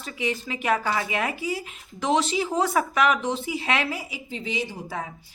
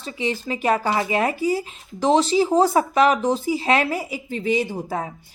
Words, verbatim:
Case में क्या कहा गया है कि दोषी हो सकता है और दोषी है में एक विभेद होता है।